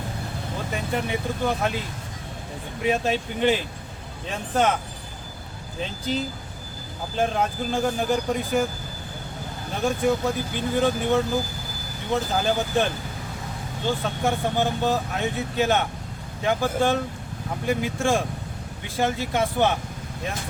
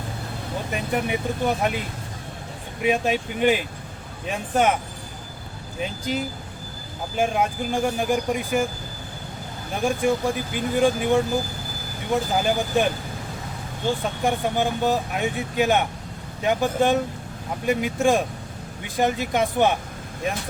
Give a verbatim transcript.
व त्यांच्या नेतृत्वाखाली सुप्रियाताई पिंगळे यांचा यांची आपल्या राजगुरुनगर नगर परिषद नगरसेवकपदी बिनविरोध निवडणूक निवड झाल्याबद्दल जो सत्कार समारंभ आयोजित केला त्याबद्दल आपले मित्र विशालजी कासवा यांचा